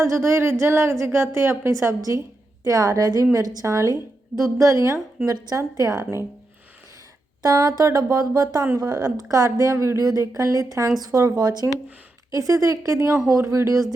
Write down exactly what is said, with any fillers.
ਜਦੋਂ ਇਹ ਰਿੱਝਣ ਲੱਗ ਜਾਏਗਾ ਤੇ ਆਪਣੀ ਸਬਜ਼ੀ ਤਿਆਰ ਹੈ ਜੀ। ਮਿਰਚਾਂ ਵਾਲੀ ਦੁੱਧ ਵਾਲੀਆਂ ਮਿਰਚਾਂ ਤਿਆਰ ਨੇ। ਤਾਂ ਤੁਹਾਡਾ ਬਹੁਤ ਬਹੁਤ ਧੰਨਵਾਦ ਕਰਦੇ ਹਾਂ ਵੀਡੀਓ ਦੇਖਣ ਲਈ। Thanks for watching. ਇਸੇ ਤਰੀਕੇ ਦੀਆਂ ਹੋਰ ਵੀਡੀਓਜ਼